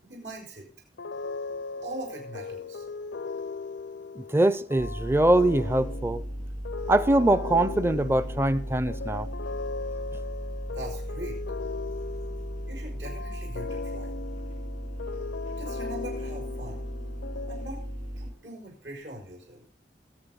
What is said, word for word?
We mindset. All of it matters. This is really helpful. I feel more confident about trying tennis now. That's great. You should definitely give it a try. Just remember to have fun and not put too much pressure on yourself.